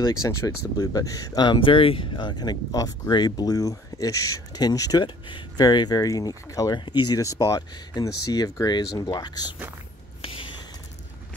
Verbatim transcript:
really accentuates the blue, but um, very uh, kind of off gray blue-ish tinge to it. Very, very unique color, easy to spot in the sea of grays and blacks.